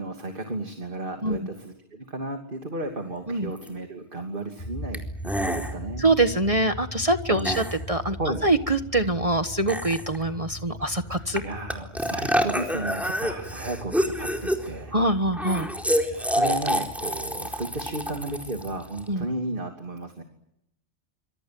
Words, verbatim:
の再確認しながら、どうやって続けれるかなっていうところはやっぱ目うん。標を決める、頑張りすぎない、ええ。ですかね。そうですね。あとさっきおっしゃってね、た、あの、はい。朝行くっていうのはすごくいいと思います。その朝活。いや、もう最高ですね。朝早く起きてパッと行って。はいはいはい。これね、こう、そういった習慣ができれば、ほんとうん。にいいなと思いますね。